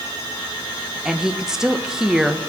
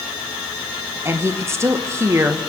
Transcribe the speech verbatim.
and he could still hear